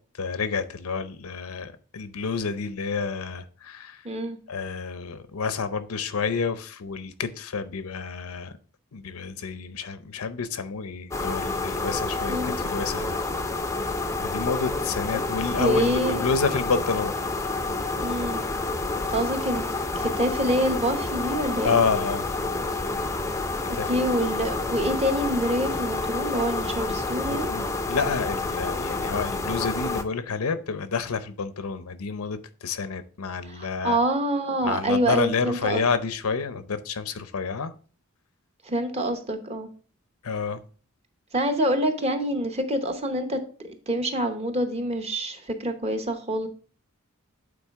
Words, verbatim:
رجعت اللي هو ال- البلوزة دي اللي هي مم. آه، واسعة برضو شوية، وف- والكتف بيبقى بيبقى زي مش عارف مش عارف بيسموه ايه، اللي هو الواسع شوية، الكتف الواسع ده. دي موضة التسعينات، والأول ايه. والبلوزة في البنطلون. مم. قصدك الكتاف اللي هي الباف دي ولا ايه؟ اه اه كتاف اوكي. وال... وايه تاني اللي راجع في البنطلون اللي هو الشارستون يعني؟ لا ال- يعني هو البلوزة دي اللي بقولك عليها بتبقى داخلة في البنطلون، ما دي موضة التسعينات مع ال مع اه ايوه النضارة ايوه، اللي هي فهمت رفيعة قصدك. دي شوية، نضارة شمس رفيعة. فهمت قصدك اه. اه بس انا عايزه اقولك يعني ان فكره اصلا ان انت ت- تمشي على الموضه دي مش فكره كويسه خالص.